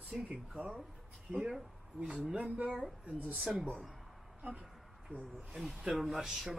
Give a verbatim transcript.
Thinking card here with a number and the symbol. Okay. For international.